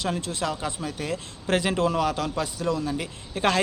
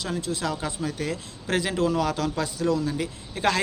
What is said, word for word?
అని చూసే అవకాశం అయితే ప్రజెంట్ ఉన్న వాతావరణ పరిస్థితిలో ఉందండి. ఇక